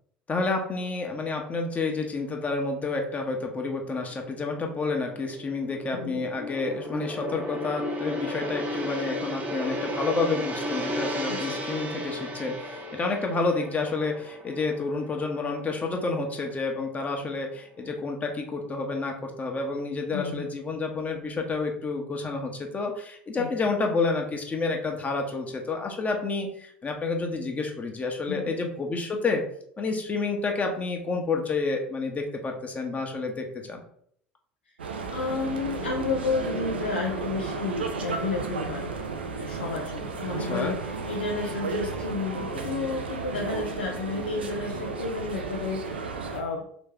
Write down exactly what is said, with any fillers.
তাহলে আপনি মানে আপনার যে, যে চিন্তাধারার মধ্যেও একটা হয়তো পরিবর্তন আসছে। আপনি যেমনটা বললেন আরকি স্ট্রিমিং দেখে আপনি আগে মানে সতর্কতার বিষয়টা একটু মানে এখন আপনি অনেকটা ভালোভাবে বুঝছেন যেটা আসলে আপনি স্ট্রিমিং থেকে শিখছেন। এটা অনেকটা ভালো দিক যে আসলে এই যে তরুণ প্রজন্মরা অনেকটা সচেতন হচ্ছে যে এবং তারা আসলে এই যে কোনটা কি করতে হবে না করতে হবে এবং নিজেদের হুম, আসলে জীবনযাপনের বিষয়টাও একটু গোছানো হচ্ছে। তো এই যে জি, আপনি যেমনটা বললেন আরকি স্ট্রিমের একটা ধারা চলছে। তো আসলে আপনি মানে আপনাকে যদি জিজ্ঞেস করি যে আসলে হুম। এই যে ভবিষ্যতে মানে স্ট্রিমিংটাকে আপনি কোন পর্যায়ে মানে দেখতে পারতেছেন বা আসলে দেখতে চান? আম আমি বলব ইন্টারনেটের আরেকটু বেশি এভেইলেবল হয় সবার জন্য। মনে আচ্ছা, করেন ইন্টারনেটের জাস্ট উম একটু দেখা যাচ্ছে আজকে যদি ইন্টারনেট হচ্ছে কিন্তু আ